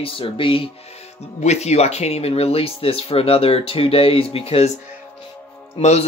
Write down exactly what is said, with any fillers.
or be with you. I can't even release this for another two days because Moses